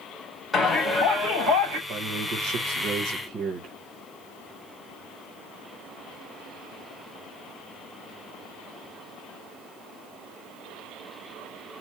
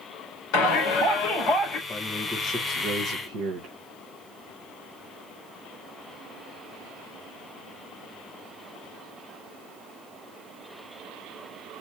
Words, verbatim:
Finally, the ship's rays appeared.